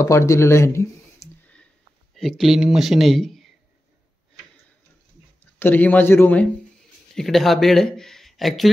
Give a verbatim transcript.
Part दिलेला आहे ह्यांनी, हे क्लिनिंग मशीन आहे. तर ही माझी रूम आहे. इकडे हा बेड आहे. ॲक्च्युली